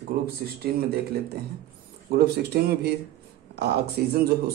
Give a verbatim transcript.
Group sixteen में देख लेते हैं। ग्रुप सिक्सटीन में भी ऑक्सीजन जो है